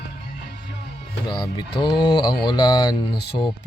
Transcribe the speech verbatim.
Grabe to, ang ulan. So